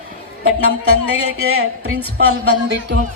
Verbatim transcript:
but ನಮ್ಮ ತಂದೆಗೆ principal ಬಂದ್ಬಿಟ್ಟು